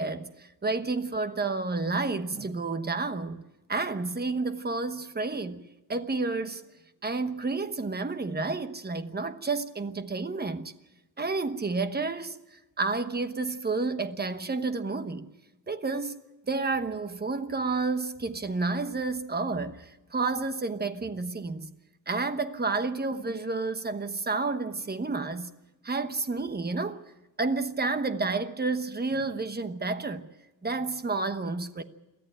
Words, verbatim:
It's waiting for the lights to go down and seeing the first frame appears and creates a memory, right? Like not just entertainment. And in theaters, I give this full attention to the movie because there are no phone calls, kitchen noises, or pauses in between the scenes. And the quality of visuals and the sound in cinemas helps me, you know, understand the director's real vision better than small home screen.